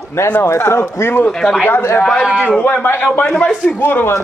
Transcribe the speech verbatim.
Né, não, é tranquilo, tá ligado? É baile de rua, é, mais, é o baile mais seguro, mano.